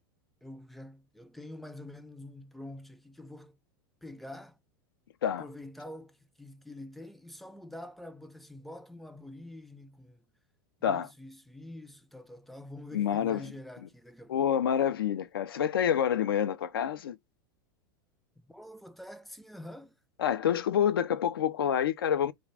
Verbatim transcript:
Eu já eu tenho mais ou menos um prompt aqui que eu vou pegar, Tá. aproveitar o que, que, que ele tem e só mudar para botar assim, bota um aborígene com Tá. isso, isso, isso, tal, tal, tal. Vamos ver o que que ele vai Maravilha. gerar aqui daqui a pouco. Pô, maravilha, cara. Você vai estar aí agora de manhã na tua casa? Vou votar que sim, aham. Ah, então acho que eu vou, daqui a pouco eu vou colar aí, cara. Vamos